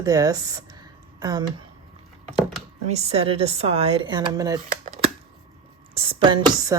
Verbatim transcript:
this. Um, let me set it aside, and I'm going to sponge some